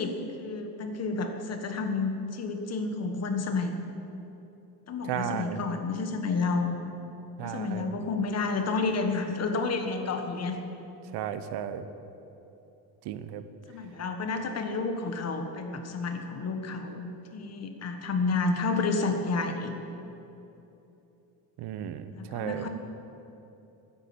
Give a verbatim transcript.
คือมันคือแบบสัจธรรมชีวิตจริงของคนสมัยต้องบอกใช่ว่าสมัยก่อนไม่ใช่สมัยเราใชสมัยเราก็่คงไม่ได้เราต้องเรียนค่ะเราต้องเรียนเรียนก่อนเรียนใช่ใช่จริงครับสมัยเราก็น่าจะเป็นลูกของเขาเป็นแบบสมัยของลูกเขาที่อ่ะทำงานเข้าบริษัทใหญ่อืมแล้วใช่ก็ไม่ค่อย